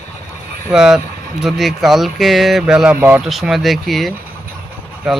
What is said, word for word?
এবার যদি কালকে বেলা বারোটার সময় দেখি